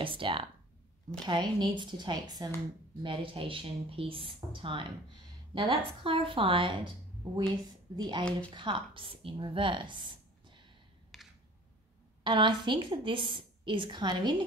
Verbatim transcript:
stressed out, okay? Needs to take some meditation, peace time. Now that's clarified with the Eight of Cups in reverse. And I think that this is kind of indicating